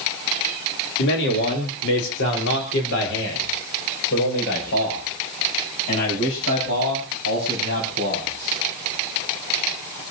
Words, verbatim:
Many a one mayst thou not give thy hand, but only thy paw. And I wish thy paw also to have claws.